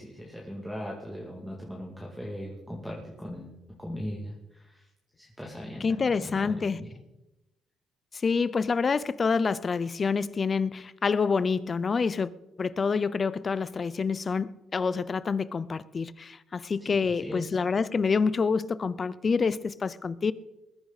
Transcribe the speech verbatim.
Si se sale un rato, se va uno a tomar un café, comparte con la comida, se pasa bien Qué la la interesante. tarde. Sí, pues la verdad es que todas las tradiciones tienen algo bonito, ¿no? Y sobre todo yo creo que todas las tradiciones son o se tratan de compartir. Así Sí, que, así pues la es. verdad es que me dio mucho gusto compartir este espacio contigo.